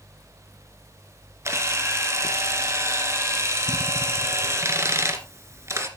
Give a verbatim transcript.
(no speech)